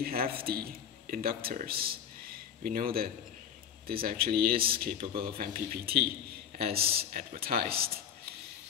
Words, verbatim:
have the inductors, we know that this actually is capable of M P P T as advertised.